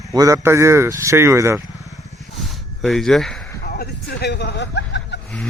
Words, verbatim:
ওয়েদারটা যে সেই ওয়েদার, এই যে